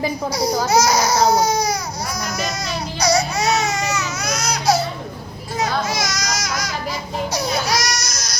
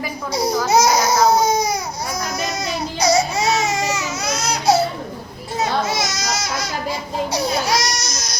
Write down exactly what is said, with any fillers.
seven forty-two ako tinatawag. Happy birthday nila. Happy birthday nila. Happy birthday nila.